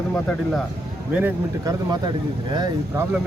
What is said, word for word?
ಮಾತಾಡಿಲ್ಲ ಮ್ಯಾನೇಜ್ಮೆಂಟ್ ಕರೆದು ಮಾತಾಡಿದ್ರೆ ಈ ಪ್ರಾಬ್ಲಮ್